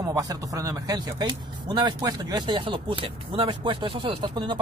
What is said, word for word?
cómo va a ser tu freno de emergencia, ¿ok? Una vez puesto, yo este ya se lo puse. Una vez puesto, eso se lo estás poniendo